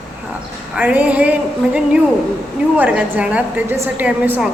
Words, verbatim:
आणि हे म्हणजे न्यू न्यू वर्गात जाणार त्याच्यासाठी आम्ही सॉ